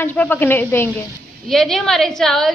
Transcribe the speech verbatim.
आंच पे पकने देंगे। ये जी हमारे चावल